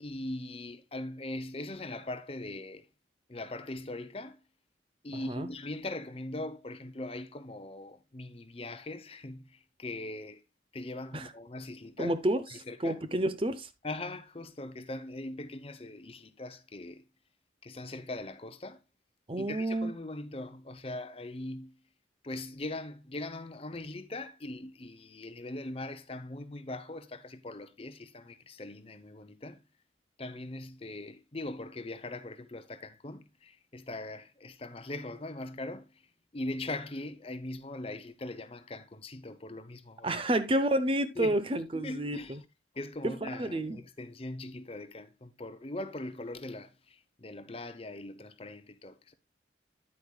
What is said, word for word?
Y al- este, eso es en la parte de, en la parte histórica. Y Ajá. también te recomiendo, por ejemplo, hay como mini viajes que te llevan como a unas islitas Como ahí tours, como cerca. pequeños tours. Ajá, justo, que están, hay pequeñas eh, islitas que, que están cerca de la costa. Y también se pone Oh, muy bonito. O sea, ahí pues llegan, llegan a una, a una islita y, y el nivel del mar está muy, muy bajo, está casi por los pies y está muy cristalina y muy bonita. También, este, digo, porque viajar, por ejemplo, hasta Cancún está, está más lejos, ¿no? Y más caro. Y de hecho aquí, ahí mismo, la islita le llaman Cancuncito, por lo mismo. O sea, ¡ah, qué bonito, sí. Cancuncito! Es como ¡Qué una padre! extensión chiquita de Cancún, por, igual por el color de la, de la playa y lo transparente y todo.